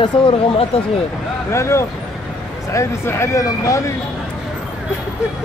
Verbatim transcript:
اصورهم مع التصوير. الو سعيد يصير علينا المالي.